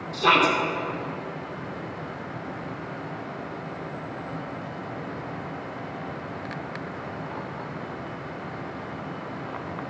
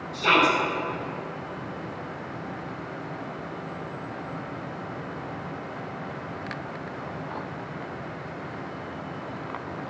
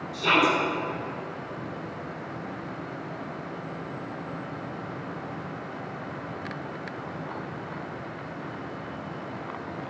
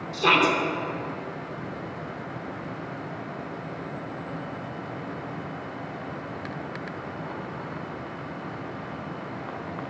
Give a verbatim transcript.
Yet.